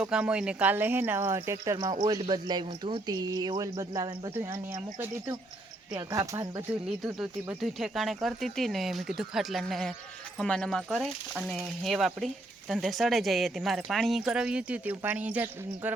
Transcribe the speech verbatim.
કામ હોય ને કાલે હે ને ટ્રેક્ટરમાં ઓઇલ બદલાવ્યું હતું તે ઓઇલ બદલાવે ને બધું આની આ મૂકી દીધું ત્યાં ગાભાને બધું લીધું હતું તે બધું ઠેકાણે કરતી હતી ને મેં કીધું ખાટલાને હમાનમા કરે અને હેવ આપણી ધંધે સડે જાય હતી મારે પાણી કરાવ્યું હતું તે પાણી જાત